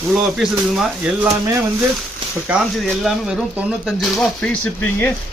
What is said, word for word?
இவ்வளோ பீஸ் இருக்குதுமா. எல்லாமே வந்து இப்போ காமிச்சது எல்லாமே வெறும் தொண்ணூத்தஞ்சு ரூபா ஃப்ரீ ஷிப்பிங்கு.